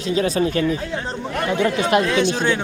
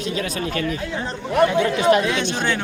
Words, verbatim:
Sinjara sonni kenni. Kadira kesta kenni.